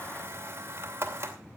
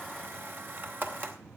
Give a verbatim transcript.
(no speech)